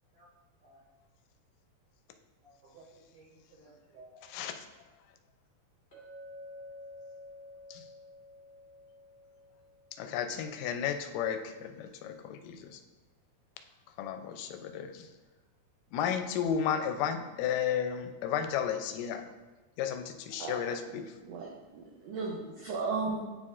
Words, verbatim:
Okay, I think her network, her network, oh Jesus. Mighty woman evangelist, yeah. You have something to share with us, please. No, for um.